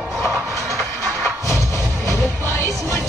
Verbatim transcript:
Rupa is